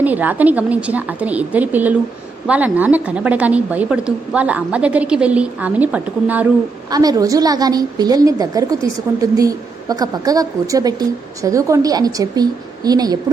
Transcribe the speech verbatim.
అతని రాకని గమనించిన అతని ఇద్దరి పిల్లలు వాళ్ళ నాన్న కనబడగానే భయపడుతూ వాళ్ళ అమ్మ దగ్గరికి వెళ్లి ఆమెని పట్టుకున్నారు. ఆమె రోజులాగానే పిల్లల్ని దగ్గరకు తీసుకుంటుంది. ఒక పక్కగా కూర్చోబెట్టి చదువుకోండి అని చెప్పి ఈయన ఎప్పుడు